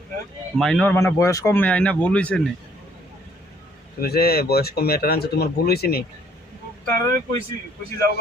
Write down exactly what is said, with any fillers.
minor মানে বয়স কম মেয়ে আইনা ভুল হইছে নি তুমি যে বয়স কম মেয়েটা আনছো তোমার ভুল হইছে নি তারে কইছি কইছি যাও